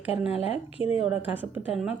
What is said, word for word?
இருக்கிறனால கீரையோட கசப்புத்தன்மை